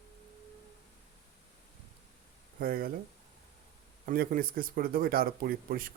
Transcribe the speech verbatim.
হয়ে গেল। আমি যখন স্কেচ করে দেবো এটা আরও পরিষ্কার